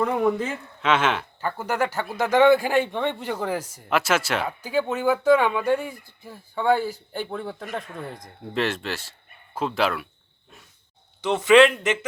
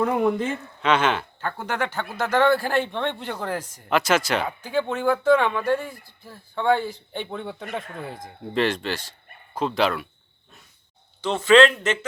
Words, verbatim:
কোনো মন্দির, হ্যাঁ হ্যাঁ, ঠাকুর দাদা ঠাকুর দাদারাও এখানে এইভাবেই পুজো করে এসছে। আচ্ছা আচ্ছা, তার থেকে পরিবর্তন আমাদেরই সবাই এই পরিবর্তনটা শুরু হয়েছে। বেশ বেশ, খুব দারুণ। তো ফ্রেন্ড দেখতে